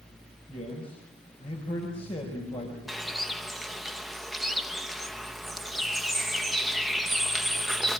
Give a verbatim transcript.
Yes, I've heard it said, replied